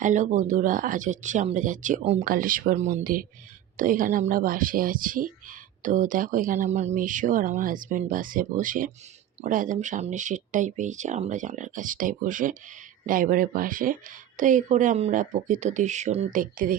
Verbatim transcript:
Hello বন্ধুরা, আজ হচ্ছে আমরা যাচ্ছি ওমকারেশ্বর মন্দির। তো এখানে আমরা বাসে আছি। তো দেখো এখানে আমার মেশো আর আমার হাজব্যান্ড বাসে বসে, ওরা একদম সামনের সিটটাই পেয়েছে, আমরা জানলার কাছটাই বসে ড্রাইভারের পাশে। তো এই করে আমরা প্রকৃত দৃশ্য দেখতে দেখতে